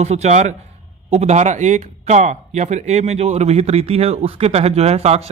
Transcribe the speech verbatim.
दो सौ चार उपधारा एक का या फिर ए में जो विहित रीति है उसके तहत जो है साक्ष्य